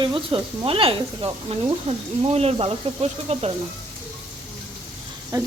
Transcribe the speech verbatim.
বুঝছো ময়লা গেছে মানে মহিলার ভালো করে পরিষ্কার করতে পারে না